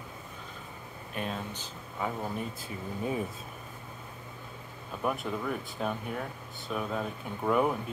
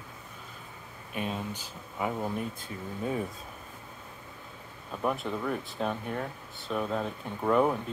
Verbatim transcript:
and I will need to remove a bunch of the roots down here so that it can grow and be